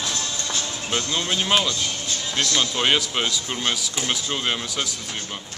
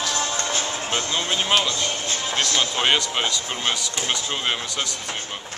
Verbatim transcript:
Bet nu, viņi malec. Izmanto iespējas, kur mēs, kur mēs kļūdījāmies aizsardzībā.